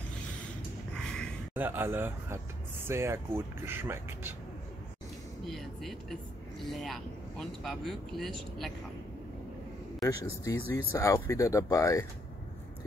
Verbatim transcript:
Alle, alle hat sehr gut geschmeckt. Wie ihr seht, ist leer und war wirklich lecker. Ist die Süße auch wieder dabei.